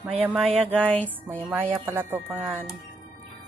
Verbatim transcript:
Maya-maya guys, maya-maya pala to pangan.